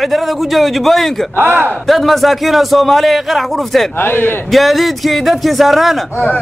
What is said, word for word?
ciidarada ku jooga Jubbooyinka dad masaakiin oo Soomaali ay qarax ku dhufteen gaadiidkii dadkii saarnaana